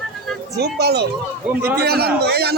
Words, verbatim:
খুব ভালো, খুব আনন্দ।